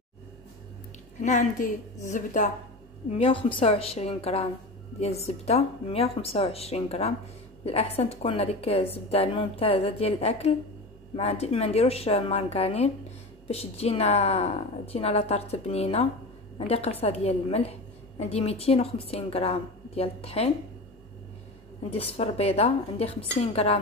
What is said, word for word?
هنا عندي الزبدة مية وخمسة وعشرين غرام ديال الزبدة، مية وخمسة وعشرين غرام. الاحسن تكون هذيك الزبدة الممتازة ديال الاكل، ما ما نديروش المارغرين باش تجينا تجينا لا طارت بنينه. عندي قرصه ديال الملح، عندي ميتين وخمسين غرام ديال الطحين، عندي صفر بيضه، عندي خمسين غرام